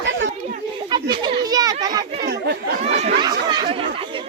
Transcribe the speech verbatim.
حبيت المجال